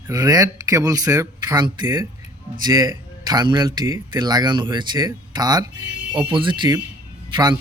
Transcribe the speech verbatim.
red কেবলসের প্রান্তে যে টার্মিনালটিতে লাগানো হয়েছে তার অপোজিটিভ প্রান্তে